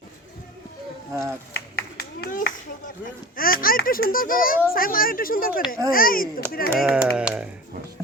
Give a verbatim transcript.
আরেকটু সুন্দর করে, সাইমা আরেকটু সুন্দর করে, এই তো বিরাট।